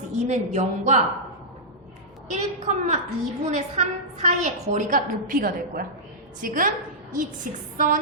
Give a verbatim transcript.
이는 영과 일, 이분의 삼 사이의 거리가 높이가 될 거야. 지금 이 직선이